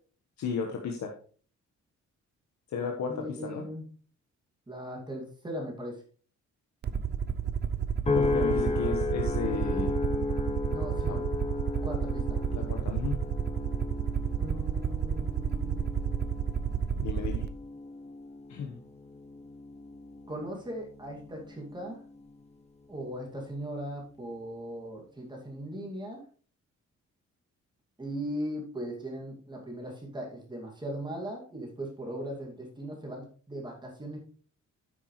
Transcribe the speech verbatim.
Sí, otra pista. Sería la cuarta pista, ¿no? Mm, la tercera me parece. Porque me dice que es, es eh, No, sí. no, Cuarta pista. la cuarta. Ujú. Dime, dime. ¿Conoce a esta chica o a esta señora por citas en línea? Y pues tienen, la primera cita es demasiado mala y después por obras del destino se van de vacaciones